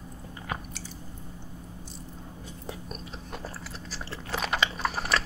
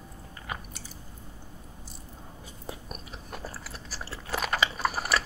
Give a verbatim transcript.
(no speech)